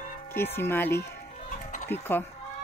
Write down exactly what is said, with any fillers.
Kési Máli pika.